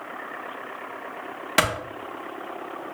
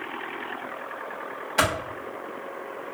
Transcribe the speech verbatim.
(no speech)